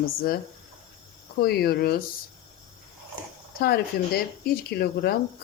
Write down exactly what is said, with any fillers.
koyuyoruz. Tarifimde bir kilogram